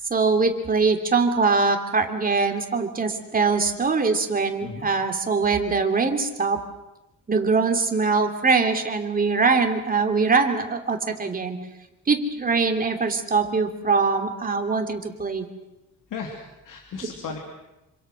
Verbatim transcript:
So we'd play chongkla, card games, or just tell stories when. Uh, so when the rain stopped, the ground smelled fresh, and we ran. Uh, we ran outside again. Did rain ever stop you from uh, wanting to play? Yeah, it's funny.